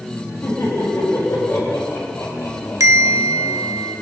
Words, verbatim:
(no speech)